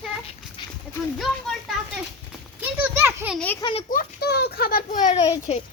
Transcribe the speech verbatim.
এখন জঙ্গলটা আছে, কিন্তু দেখেন এখানে কত খাবার পড়ে রয়েছে।